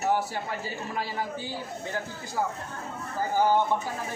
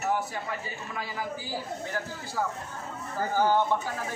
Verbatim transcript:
uh, siapa jadi pemenangnya nanti beda tipis lah. Uh, bahkan ada